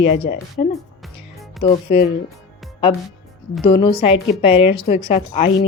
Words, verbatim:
दिया जाए, है ना। तो फिर अब दोनों साइड के पेरेंट्स तो एक साथ आ ही नहीं